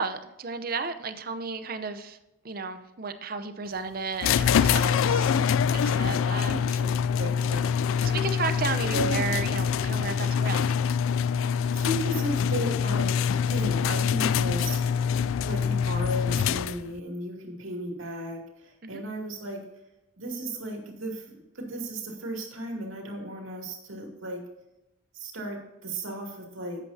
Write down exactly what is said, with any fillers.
Uh, do you wanna do that? Like, tell me kind of, you know, what how he presented it and Perfect. So we can track down maybe where, you know, kinda where that's from. He presented us pretty much was working hard for me and you can pay me back. Mhm. And I was like, this is like the f but this is the first time and I don't want us to like start this off with like